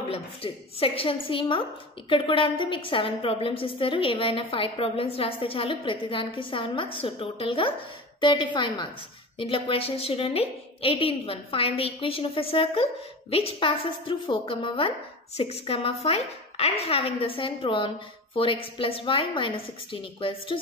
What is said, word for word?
problem still section Seema ఇక్కడ కూడా అంతే మీకు సెవెన్ ప్రాబ్లమ్స్ ఇస్తారు ఏవైనా ఫైవ్ ప్రాబ్లమ్స్ రాస్తే చాలు ప్రతిదానికి సెవెన్ మార్క్స్ సో టోటల్ గా థర్టీ ఫైవ్ మార్క్స్ దీంట్లో క్వశ్చన్స్ చూడండి eighteenth one find the equation of a circle which passes through four comma one six comma five and having the center on four x plus y minus sixteen equals to